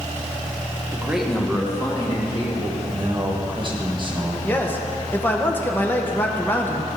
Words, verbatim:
A great number of fine and capable male Christian songs. Yes, if I once get my legs wrapped around him,